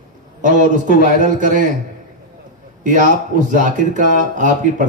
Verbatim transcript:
और उसको वायरल करें, ये आप उस जाकिर का आपकी